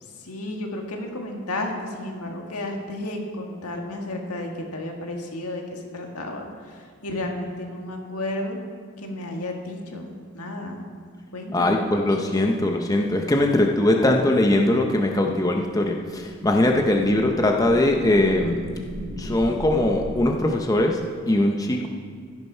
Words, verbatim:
Sí, yo creo que me comentaste, sin embargo, quedaste en contarme acerca de qué te había parecido, de qué se trataba, y realmente no me acuerdo que me hayas dicho nada. Ay, Cuéntame. pues lo siento, lo siento. Es que me entretuve tanto leyendo lo que me cautivó la historia. Imagínate que el libro trata de... eh, son como unos profesores y un chico